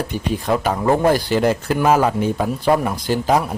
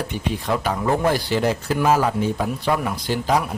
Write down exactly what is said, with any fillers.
พี่ๆเขาต่างลงไว้เสียได้ขึ้นมาลัดนี้ปันซ้อมหนังเส้นตั้ง